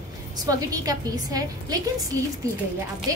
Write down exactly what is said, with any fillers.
Spaghetti का piece है, लेकिन स्लीव्स दी गई है। आप देख